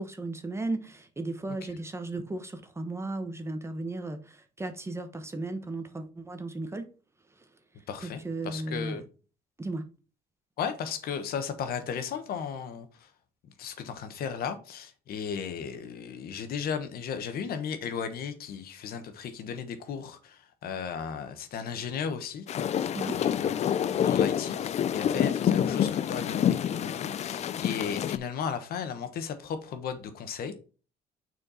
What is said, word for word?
sur une semaine. Et des fois, j'ai OK. des charges de cours sur trois mois où je vais intervenir euh, quatre six heures par semaine pendant trois mois dans une école. Donc, Parfait. Parce euh, que dis-moi. ouais, parce que ça ça paraît intéressant ton ce que tu es en train de faire là et j'ai déjà j'a j'avais une amie éloignée qui faisait à peu près qui donnait des cours, heu, c'était un ingénieur aussi en I T et elle fait la même chose que toi depuis et finalement à la fin, elle a monté sa propre boîte de conseil